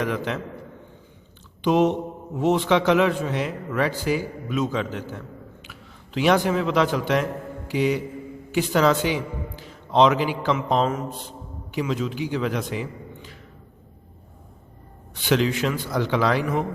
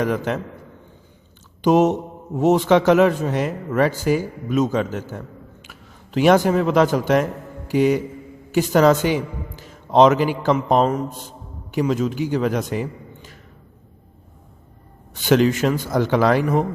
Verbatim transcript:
जाता है तो वो उसका कलर जो है रेड से ब्लू कर देता है। तो यहाँ से हमें पता चलता है कि किस तरह से ऑर्गेनिक कंपाउंड्स की मौजूदगी की वजह से सॉल्यूशंस अल्कलाइन हो